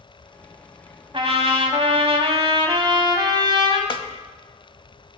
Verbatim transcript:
(no speech)